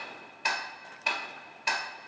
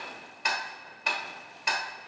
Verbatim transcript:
(no speech)